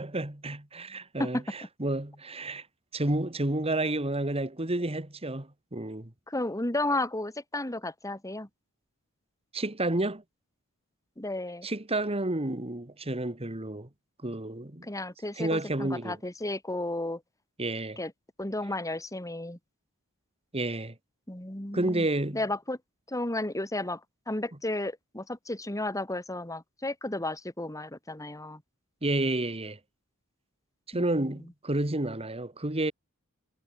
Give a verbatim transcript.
어 뭐 전문 전문가라기보다는 그냥 꾸준히 했죠. 음. 그럼 운동하고 식단도 같이 하세요? 식단요? 네. 식단은 저는 별로 그 그냥 드시고 생각해 싶은 본 거 다 적이 드시고 예. 이렇게 운동만 열심히. 예. 음. 근데 네 막 보통은 요새 막 단백질 뭐 섭취 중요하다고 해서 막 쉐이크도 마시고 막 이러잖아요. 예예예예. 저는 음. 그러진 않아요. 그게